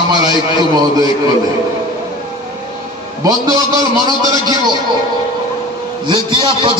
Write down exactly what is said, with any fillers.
আমার আয়ুক্ত মহোদয় কলে বন্ধুসকল মনত ৰাখিব যেতিয়া